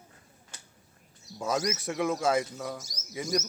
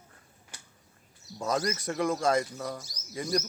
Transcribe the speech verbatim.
भाविक सगळे लोक आहेत ना, यांनी